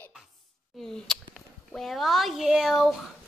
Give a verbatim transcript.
Where are you?